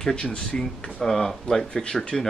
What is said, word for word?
kitchen sink uh, light fixture too. Now